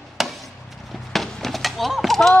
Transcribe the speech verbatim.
어? 어?